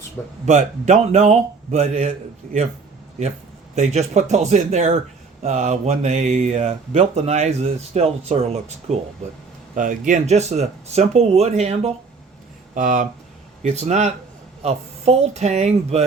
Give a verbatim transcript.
But, but don't know. But it, if if they just put those in there uh, when they uh, built the knives, it still sort of looks cool. But uh, again, just a simple wood handle. Uh, it's not a full tang, but